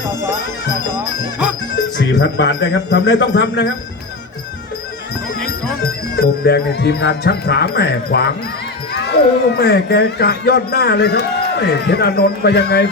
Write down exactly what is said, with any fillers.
สี่พันบาทนะครับทำได้ต้องทำนะครับมุมแดงในทีมงานช่างขาแม่ขวางโอ้แม่แกกะยอดหน้าเลยครับเพชรอานนท์ไปยังไง